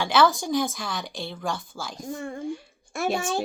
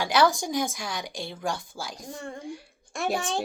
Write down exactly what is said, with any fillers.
And Allison has had a rough life. Mom, yes,